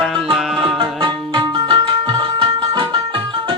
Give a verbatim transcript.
বাংলায়।